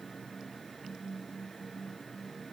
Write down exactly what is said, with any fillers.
(no speech)